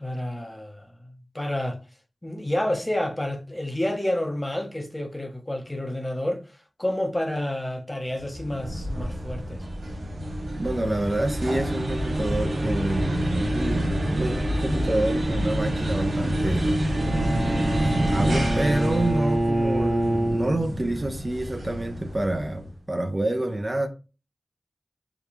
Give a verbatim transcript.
para, para, ya sea para el día a día normal, que este yo creo que cualquier ordenador, como para tareas así más, más fuertes. Bueno, la verdad sí es un computador con un computador con una máquina bastante hábil, pero no como no lo utilizo así exactamente para, para juegos ni nada.